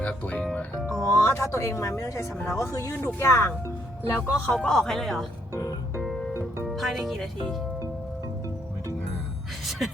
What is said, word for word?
ถ้าตัวเองมาอ๋อถ้าตัวเองมาไม่ต้องใช้สำเนาก็คือยื่นทุกอย่างแล้วก็เขาก็ออกให้เลยเหรอภายในกี่นาทีไม่ถึงห้า